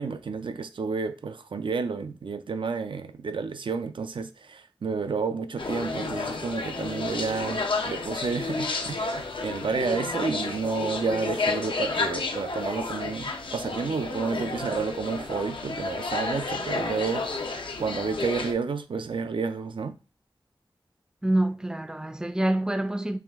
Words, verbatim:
Imagínate que estuve pues con hielo y el tema de, de la lesión, entonces me duró mucho tiempo, entonces como que también ya le puse en pared a eso y no ya dejé de porque para tomarlo como un pasatiempo, como que quise agarrarlo como un hobby porque me gustaba mucho, pero luego cuando vi que hay riesgos, pues hay riesgos, ¿no? No, claro, a veces ya el cuerpo sí